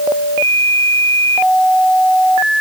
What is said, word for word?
(no speech)